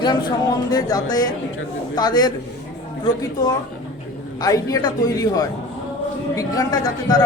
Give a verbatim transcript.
বিজ্ঞান সম্বন্ধে যাতে তাদের প্রকৃত আইডিয়াটা তৈরি হয়, বিজ্ঞানটা যাতে তারা